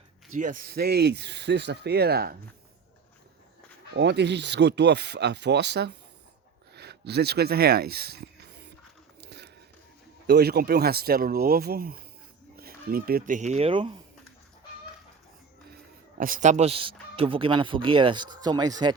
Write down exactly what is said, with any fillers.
Dia seis, sexta-feira. Ontem a gente esgotou a, a fossa, duzentos e cinquenta reais. Hoje eu comprei um rastelo novo, limpei o terreiro. As tábuas que eu vou queimar na fogueira são mais